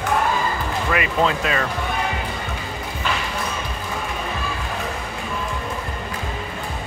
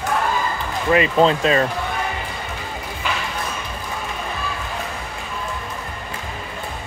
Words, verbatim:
Great point there.